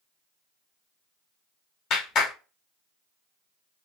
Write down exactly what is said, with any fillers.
(no speech)